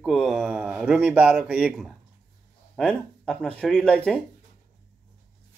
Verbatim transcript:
को रोमी बाह्रको एकमा हैन आफ्नो छोरीलाई चाहिँ